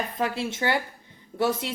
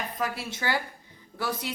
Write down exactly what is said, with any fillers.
fucking trip, go see